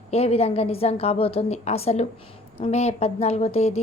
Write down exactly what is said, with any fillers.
ఏ విధంగా నిజం కాబోతుంది? అసలు మే పద్నాలుగో తేదీ